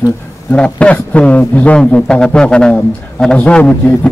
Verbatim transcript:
de, de la perte, disons, de, par rapport à la, à la zone qui a été